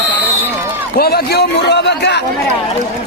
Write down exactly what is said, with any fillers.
ಹೋಗ್ಬೇಕು ಮೂರು ಹೋಗ್ಬೇಕ